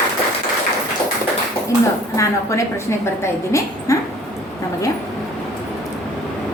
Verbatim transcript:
ಇನ್ನು ನಾನು ಕೊನೆ ಪ್ರಶ್ನೆಗೆ ಬರ್ತಾ ಇದ್ದೀನಿ. ಹಾಂ, ನಮಗೆ